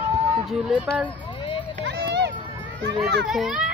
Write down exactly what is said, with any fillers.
झूले पर। ये देखें